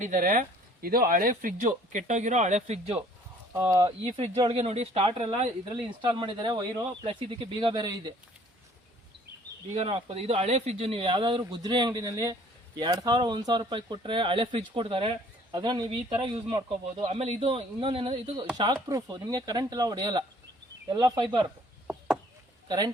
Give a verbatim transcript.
ಇದ್ದಾರೆ. ಇದು ಹಳೆ ಫ್ರಿಜ್ಜು, ಕೆಟ್ಟೋಗಿರೋ ಹಳೆ ಫ್ರಿಜ್ಜು. ಈ ಫ್ರಿಜ್ ಒಳಗೆ ನೋಡಿ ಸ್ಟಾರ್ಟರ್ ಎಲ್ಲ ಇದರಲ್ಲಿ ಇನ್ಸ್ಟಾಲ್ ಮಾಡಿದ್ದಾರೆ, ವೈರು ಪ್ಲಸ್ ಇದಕ್ಕೆ ಬೀಗ ಬೇರೆ ಇದೆ, ಬೀಗನೂ ಹಾಕ್ಬೋದು. ಇದು ಹಳೆ ಫ್ರಿಜ್ಜು. ನೀವು ಯಾವುದಾದ್ರೂ ಗುಜ್ರಿ ಅಂಗಡಿನಲ್ಲಿ ಎರಡು ಸಾವಿರ ಒಂದು ಸಾವಿರ ರೂಪಾಯಿ ಕೊಟ್ಟರೆ ಹಳೆ ಫ್ರಿಜ್ ಕೊಡ್ತಾರೆ, ಅದನ್ನ ನೀವು ಈ ಥರ ಯೂಸ್ ಮಾಡ್ಕೋಬೋದು. ಆಮೇಲೆ ಇದು ಇನ್ನೊಂದೇನಂದರೆ ಇದು ಶಾಕ್ ಪ್ರೂಫ್, ನಿಮಗೆ ಕರೆಂಟ್ ಎಲ್ಲ ಹೊಡೆಯಲ್ಲ, ಎಲ್ಲ ಫೈಬರ್, ಕರೆಂಟ್